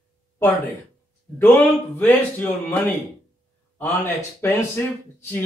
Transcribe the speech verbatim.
per day. Don't waste your money on expensive chili.